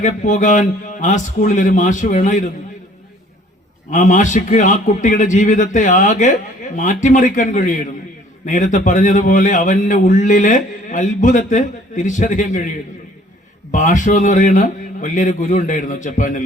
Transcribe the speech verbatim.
പോകാൻ ആ സ്കൂളിൽ ഒരു മാഷ് വേണമായിരുന്നു. ആ മാഷിക്ക് ആ കുട്ടിയുടെ ജീവിതത്തെ ആകെ മാറ്റിമറിക്കാൻ കഴിയുന്നു. നേരത്തെ പറഞ്ഞതുപോലെ അവന്റെ ഉള്ളിലെ അത്ഭുതത്തെ തിരിച്ചറിയാൻ കഴിയുന്നു. ഭാഷ എന്ന് പറയുന്ന വലിയൊരു ഗുരു ഉണ്ടായിരുന്നു ജപ്പാനിൽ.